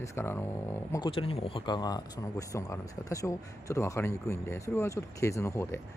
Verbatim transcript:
ですから、あのまあ、こちらにもお墓が、そのご子孫があるんですけど、多少ちょっと分かりにくいんで、それはちょっと系図の方で